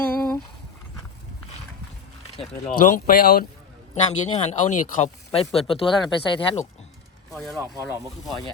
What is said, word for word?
ลงไปเอาน้ำเย็นอยู่หันเอานี่เขาไปเปิดประตูท่านไปใส่แท้ลูกพอจะหลอกพอหลอกมันคือพอเนี่ย